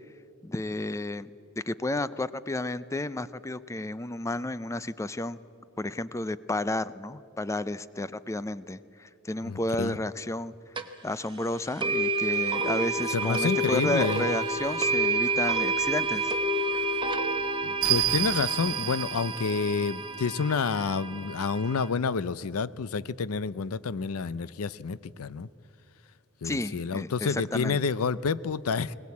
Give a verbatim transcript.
de, de que pueda actuar rápidamente, más rápido que un humano en una situación, por ejemplo, de parar, ¿no? Parar este, rápidamente. Tienen un poder okay. de reacción asombrosa y que a veces con este increíble. poder de reacción se evitan accidentes. Pues tienes razón. Bueno, aunque es una a una buena velocidad, pues hay que tener en cuenta también la energía cinética, ¿no? Sí, si el auto se detiene de golpe, puta, ¿eh?